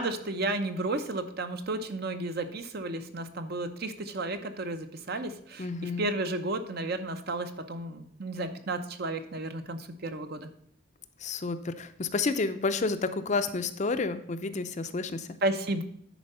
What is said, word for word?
что я не бросила, потому что очень многие записывались. У нас там было триста человек, которые записались. Mm-hmm. И в первый же год, наверное, осталось потом, ну, не знаю, пятнадцать человек, наверное, к концу первого года. Супер. Ну, спасибо тебе большое за такую классную историю. Увидимся, услышимся. Спасибо.